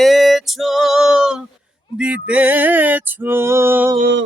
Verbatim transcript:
দিতেছো